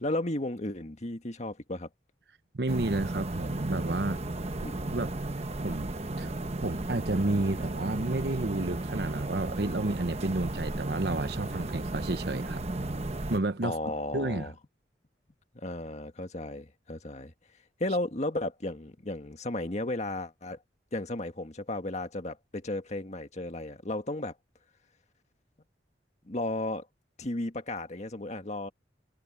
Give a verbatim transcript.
แล้วแล้วมีวงอื่นที่ที่ชอบอีกป่ะครับไม่มีเลยครับแบบว่าแบบผมผมอาจจะมีแต่ว่าไม่ได้รู้ลึกขนาดนั้นว่าเฮ้ยเรามีอันเนี้ยเป็นดวงใจแต่ว่าเราอะชอบฟังเพลงเขาเฉยๆครับเหมือนแบบเราอ๋อฟังด้วยอ่ะอ่าเข้าใจเข้าใจเฮ้แล้วแล้วแบบอย่างอย่างสมัยเนี้ยเวลาอย่างสมัยผมใช่ป่ะเวลาจะแบบไปเจอเพลงใหม่เจออะไรอ่ะเราต้องแบบรอทีวีประกาศอย่างเงี้ยสมมติอ่ะรอ